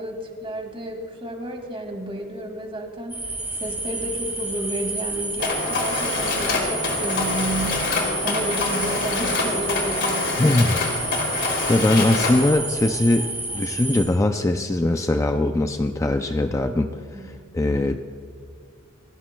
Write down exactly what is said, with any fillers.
tiplerde kuşlar var ki yani bayılıyorum ve zaten sesleri de çok huzur verici yani. Ya ben aslında sesi düşününce daha sessiz mesela olmasını tercih ederdim. Ee,